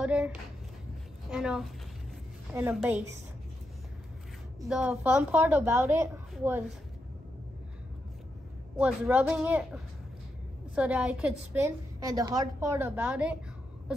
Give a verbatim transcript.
powder and a and a base. The fun part about it was was rubbing it so that I could spin, and the hard part about it